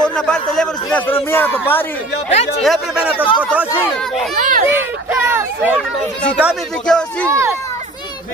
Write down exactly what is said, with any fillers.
Μπορεί να πάρει τηλέφωνο στην αστυνομία να το πάρει. Έπρεπε να το σκοτώσει. Ζητάμε δικαιοσύνη.